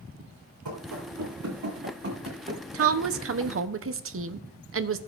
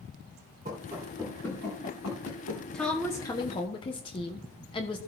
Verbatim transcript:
Tom was coming home with his team and was